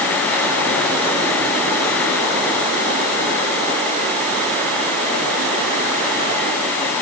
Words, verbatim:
(no speech)